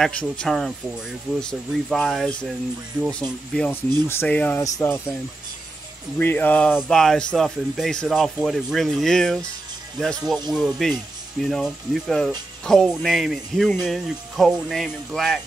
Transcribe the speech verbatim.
actual term for it. If it was to revise and do some, be on some new seance stuff and revise stuff and base it off what it really is, that's what we'll be. You know, you could code name it human, you could code name it black.